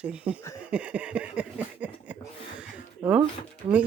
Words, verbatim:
Oh, may